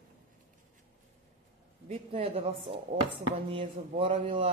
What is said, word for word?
Bitno je da vas osoba nije zaboravila